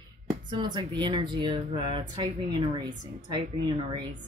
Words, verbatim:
It's almost like the energy of uh, typing and erasing, typing and erasing.